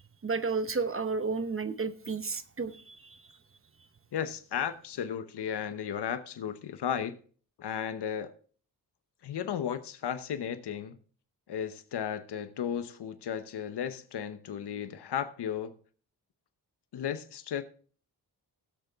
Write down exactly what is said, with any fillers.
but also our own mental peace too. Yes, absolutely. And you're absolutely right. And uh, you know what's fascinating is that uh, those who judge uh, less tend to lead happier, less stressed,